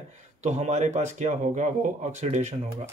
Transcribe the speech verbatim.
तो हमारे पास क्या होगा, वो ऑक्सीडेशन होगा।